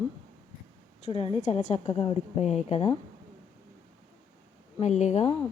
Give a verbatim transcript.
చూడండి చాలా చక్కగా ఉడికిపోయాయి కదా. మెల్లిగా